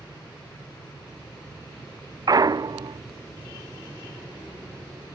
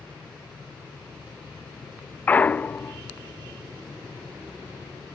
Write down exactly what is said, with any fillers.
(no speech)